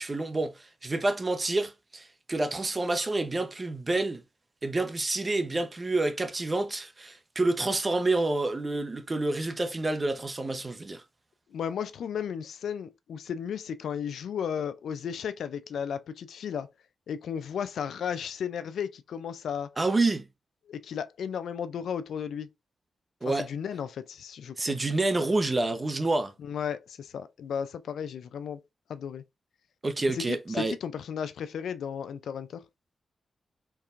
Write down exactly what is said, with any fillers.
cheveux longs. Bon, je vais pas te mentir que la transformation est bien plus belle, et bien plus stylée, et bien plus euh, captivante que le transformer en le, le que le résultat final de la transformation, je veux dire. Ouais, moi je trouve même une scène où c'est le mieux, c'est quand il joue euh, aux échecs avec la, la petite fille là, et qu'on voit sa rage s'énerver et qu'il commence à... Ah oui! Et qu'il a énormément d'aura autour de lui. Enfin, ouais. C'est du naine en fait. C'est du naine rouge là, rouge-noir. Ouais, c'est ça. Et bah ça pareil, j'ai vraiment adoré. Ok, ok. C'est qui, bah... qui ton personnage préféré dans Hunter x Hunter?